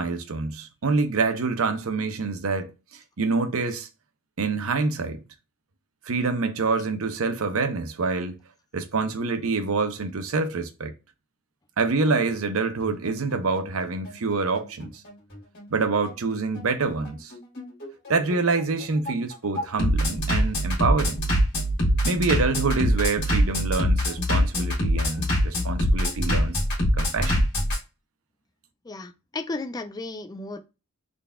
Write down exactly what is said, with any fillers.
milestones, only gradual transformations that you notice in hindsight. Freedom matures into self awareness, while responsibility evolves into self respect. I've realized adulthood isn't about having fewer options, but about choosing better ones. That realization feels both humbling and empowering. Maybe adulthood is where freedom learns responsibility and responsibility learns compassion. Yeah, I couldn't agree more.